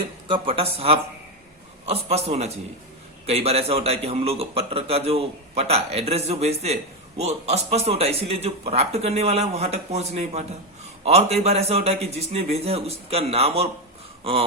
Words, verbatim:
का पटा साफ और स्पष्ट होना चाहिए। कई बार ऐसा होता है कि हम लोग पत्र का जो पता एड्रेस जो भेजते हैं वो अस्पष्ट होता है, इसीलिए जो प्राप्त करने वाला है वहां तक पहुंच नहीं पाता। और कई बार ऐसा होता है कि जिसने भेजा है उसका नाम और